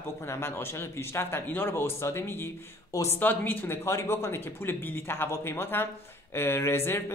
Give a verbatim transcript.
بکنم من عاشق پیشرفتم، اینا رو به استاد میگی، استاد میتونه کاری بکنه که پول بلیط هواپیمات هم رزرو